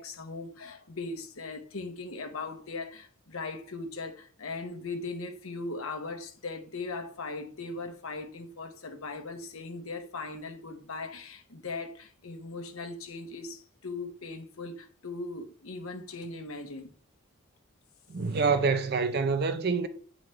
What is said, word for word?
home based uh, thinking about their bright future, and within a few hours that they are fight they were fighting for survival, saying their final goodbye. That emotional change is too painful to even change imagine. Yeah, that's right. Another thing